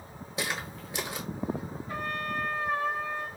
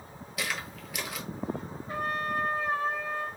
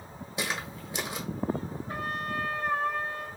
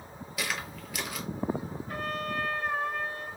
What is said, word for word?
(no speech)